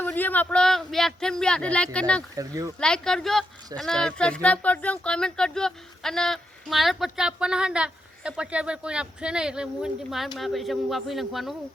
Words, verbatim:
વિડીયોમાં આપણો બે થેમ બે લાઈક કરી નાખજો લાઈક કરજો અને સબસ્ક્રાઇબ કરજો કમેન્ટ કરજો અને મારા પચાસ આપવાના હતા એ પચાસ પર કોઈ આપશે નહીં એટલે હું મારા પૈસા હું વાપરી નાખવાનું હું